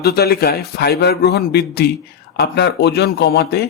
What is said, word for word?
খাদ্য তালিকায় ফাইবার গ্রহণ বৃদ্ধি আপনার ওজন কমাতে